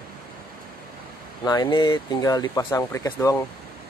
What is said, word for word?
Nah ini tinggal dipasang precast doang